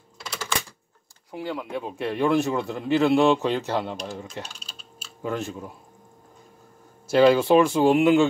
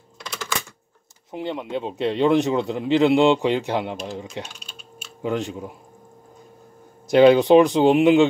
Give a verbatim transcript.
흉내만 내볼게요. 이런 식으로 밀어 넣고 이렇게 하나 봐요. 이렇게 이런 식으로. 제가 이거 쏠 수가 없는 거